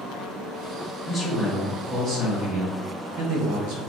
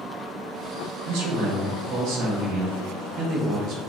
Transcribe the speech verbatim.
Mister Lemon calls Sally in, and they walk to